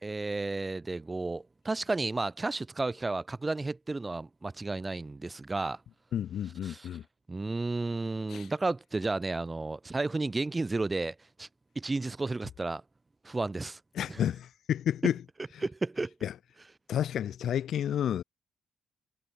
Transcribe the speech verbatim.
えー、でご、確かにまあキャッシュ使う機会は格段に減ってるのは間違いないんですが、うんうんうんうん。うーん、だからってじゃあね、あの、財布に現金ゼロでいちにち過ごせるかっつったら不安です。いや、確かに最近、